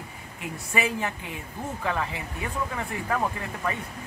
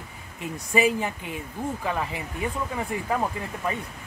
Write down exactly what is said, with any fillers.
que enseña, que educa a la gente. Y eso es lo que necesitamos aquí en este país.